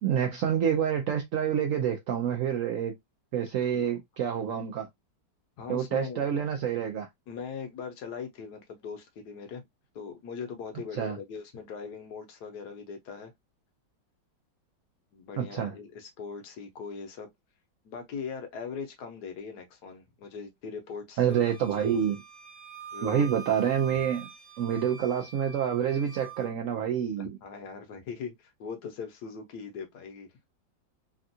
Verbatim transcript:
Nexon की एक बार test drive लेके देखता हूँ मैं फिर एक, कैसे क्या होगा उनका। हाँ, तो वो टेस्ट उसमें ड्राइव लेना सही रहेगा। मैं एक बार चलाई थी, मतलब दोस्त की थी मेरे। तो मुझे तो बहुत ही अच्छा। बढ़िया लगी, उसमें ड्राइविंग मोड्स वगैरह भी देता है। बढ़िया अच्छा। स्पोर्ट्स इको ये सब। बाकी यार एवरेज कम दे रही है नेक्सॉन, मुझे इतनी रिपोर्ट्स अरे तो भाई, अच्छी वही वो। बता रहे हैं मैं, मिडिल क्लास में तो एवरेज भी चेक करेंगे ना भाई। हाँ यार भाई, वो तो सिर्फ सुजुकी ही दे पाएगी।